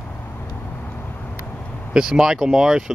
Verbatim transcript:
This is Michael Mars for